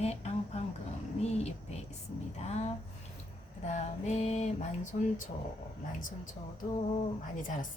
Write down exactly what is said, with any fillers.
앙팡금이 옆에 있습니다. 그 다음에 만손초, 만손초도 많이 자랐습니다.